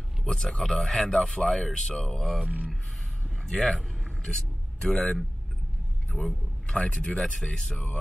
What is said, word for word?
what's that called? Uh, hand out flyers. So um, yeah, just do that. And we're planning to do that today. So. Uh,